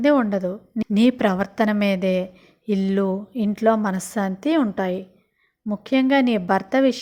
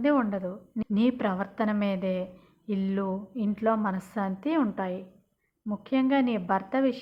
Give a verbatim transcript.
ఇది ఉండదు. నీ ప్రవర్తన మీదే ఇల్లు, ఇంట్లో మనశ్శాంతి ఉంటాయి. ముఖ్యంగా నీ భర్త విషయం